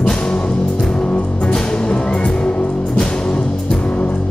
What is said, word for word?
(no speech)